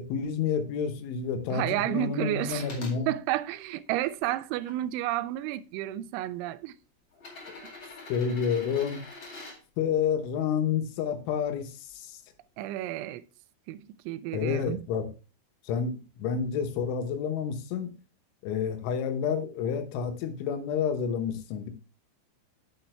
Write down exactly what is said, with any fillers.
Quiz mi yapıyoruz? Ya, tatil Hayal mi planını kuruyorsun? anlamadım ben. Evet, sen sorunun cevabını bekliyorum senden. Söylüyorum. Fransa, Paris. Evet, tebrik ederim. Evet bak, sen bence soru hazırlamamışsın. Ee, hayaller ve tatil planları hazırlamışsın.